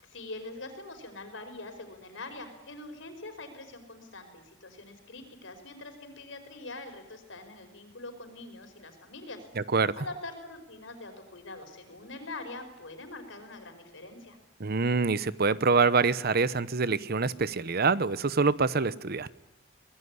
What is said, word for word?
Sí, el desgaste emocional varía según el área. En urgencias hay presión constante y situaciones críticas, mientras que en pediatría el reto está en el vínculo con niños y las familias. De acuerdo. Adaptarse a rutinas de autocuidado según el área puede marcar una gran diferencia. Mm, ¿y se puede probar varias áreas antes de elegir una especialidad o eso solo pasa al estudiar?